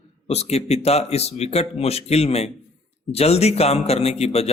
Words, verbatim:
उसके पिता इस विकट मुश्किल में जल्दी काम करने की बजाय